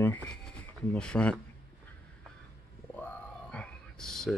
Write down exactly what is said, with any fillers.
from the front. Wow, it's sick.